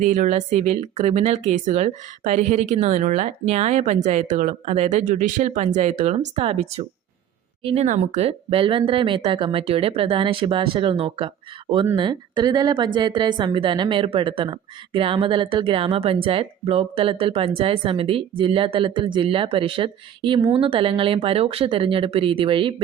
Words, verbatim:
രീതിയിലുള്ള civil criminal കേസുകൾ പരിഹരിക്കുന്നതിനുള്ള ന്യായ പഞ്ചായത്തുകളും അതായത് ജുഡീഷ്യൽ പഞ്ചായത്തുകളും സ്ഥാപിച്ചു. ഇനി നമുക്ക് ബൽവന്ത് റായ് മേത്ത കമ്മിറ്റിയുടെ പ്രധാന ശുപാർശകൾ നോക്കാം. ഒന്ന്, ത്രിതല പഞ്ചായത്ത് രാജ് സംവിധാനം ഏർപ്പെടുത്തണം. ഗ്രാമതലത്തിൽ ഗ്രാമപഞ്ചായത്ത്, ബ്ലോക്ക് തലത്തിൽ പഞ്ചായത്ത് സമിതി, ജില്ലാ തലത്തിൽ ജില്ലാ പരിഷത്ത്, ഈ മൂന്ന് തലങ്ങളെയും പരോക്ഷ തെരഞ്ഞെടുപ്പ് രീതി വഴി